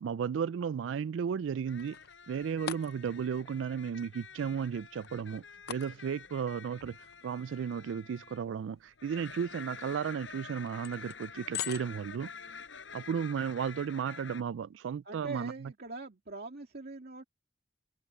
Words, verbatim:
మా బంధువర్గంలో మా ఇంట్లో గూడా జరిగింది. వేరే వాళ్ళు మాకు డబ్బులివ్వకుండానే మేము మీకిచ్చాము అని జెప్పి చెప్పడము. ఏదో ఫేక్ ఆహ్, నోటరీ ప్రామిసరీ నోట్‌లు ఇవి తీసుకురావడము. ఇది నేను చూసాను. నా కళ్ళారా నేను చూసాను మా నాన్న దగ్గరకొచ్చి ఇట్లా చేయడం వాళ్ళు. అప్పుడు మేము వాళ్ళతోటి మాట్లాడడం మా బ సొంత అంటే మా నాన్న ఇక్కడ ప్రామిసరీ నోట్